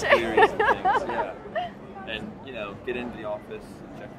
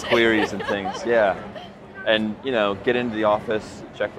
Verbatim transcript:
queries and things, yeah. And, you know, get into the office, check